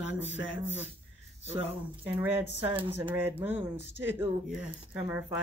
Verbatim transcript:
sunsets. Mm-hmm. So and red suns and red moons too. Yes, from our fire.